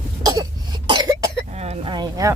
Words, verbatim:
And I, yep.